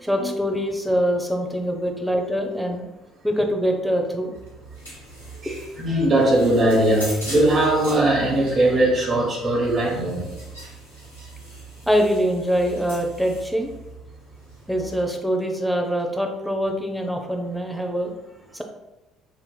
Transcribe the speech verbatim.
Short stories, uh, something a bit lighter and quicker to get uh, through. That's a good idea. Do you have uh, any favorite short story writer? I really enjoy uh, Ted Chiang. His uh, stories are uh, thought provoking and often have a